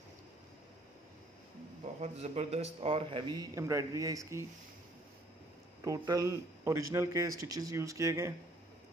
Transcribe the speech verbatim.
बहुत ज़बरदस्त और हैवी एम्ब्रॉयडरी है इसकी। टोटल ओरिजिनल के स्टिचेस यूज़ किए गए।